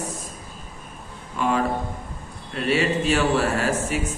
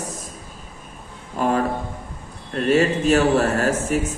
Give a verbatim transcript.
और रेट दिया हुआ है सिक्स